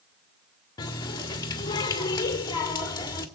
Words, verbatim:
(no speech)